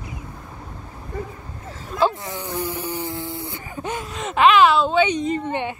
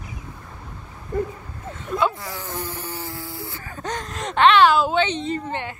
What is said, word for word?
Auw, weet je me.